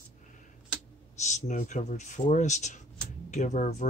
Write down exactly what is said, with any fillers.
Snow-covered forest. Give her a